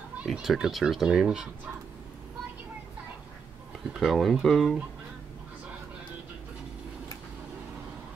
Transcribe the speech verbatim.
Eight tickets, here's the names. PayPal info.